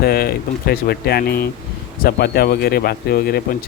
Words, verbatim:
एकदम फ्रेश भेटते आणि चपात्या वगैरे भाकरी वगैरे पण